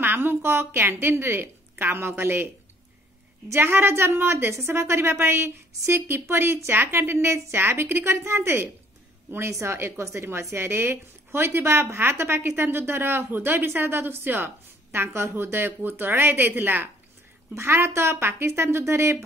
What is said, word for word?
ମାମୁଙ୍କ କ୍ୟାଣ୍ଟିନରେ କାମ କଲେ। ଯାହାର ଜନ୍ମ ଦେଶ ସେବା କରିବା ପାଇଁ ସେ କିପରି ଚା କ୍ୟାଣ୍ଟିନରେ ଚା ବିକ୍ରି କରିଥାନ୍ତେ? ଉଣେଇଶହ ଏକସ୍ତରୀ ମସିହାରେ ହୋଇଥିବା ଭାରତ ପାକିସ୍ତାନ ଯୁଦ୍ଧର ହୃଦୟ ବିଶାରଦ ଦୃଶ୍ୟ ତାଙ୍କ ହୃଦୟକୁ ତରଳାଇ ଦେଇଥିଲା। ଭାରତ ପାକିସ୍ତାନ ଯୁଦ୍ଧରେ